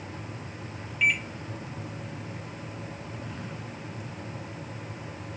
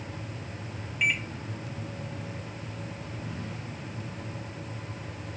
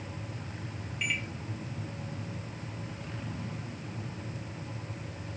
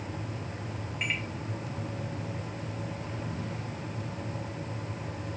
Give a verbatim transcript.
(no speech)